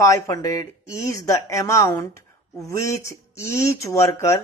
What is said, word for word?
five hundred is the amount which each worker